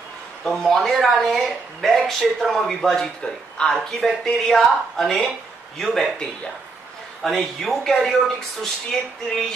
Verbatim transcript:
તો મોનેરાને બે ક્ષેત્રમાં વિભાજિત કરી, આર્કીબેક્ટેરિયા અને યુબેક્ટેરિયા. અને યુકેરિયોટિક સૃષ્ટિએ